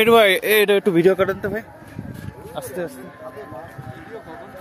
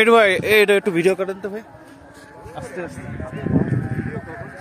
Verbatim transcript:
ভাই এটা একটু ভিডিও করেন তো ভাই আস্তে আস্তে।